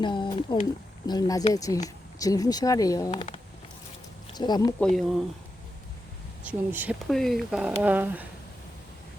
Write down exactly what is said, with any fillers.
오늘 낮에 점심시간이에요. 제가 먹고요. 지금 새포이가